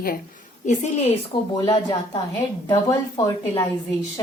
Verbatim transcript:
है, इसीलिए इसको बोला जाता है डबल फर्टिलाइजेशन।